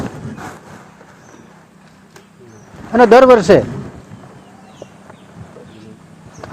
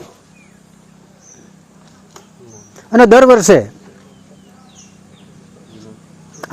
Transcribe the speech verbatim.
અને દર વર્ષે